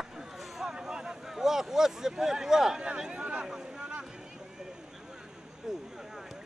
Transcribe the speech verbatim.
Kuat, kuat, siapa kuat?